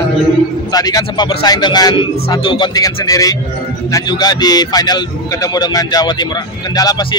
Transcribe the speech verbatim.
Tadi kan sempat bersaing dengan satu kontingen sendiri dan juga di final ketemu dengan Jawa Timur. Kendala apa sih